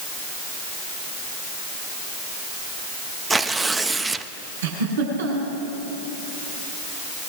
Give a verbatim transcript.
(no speech)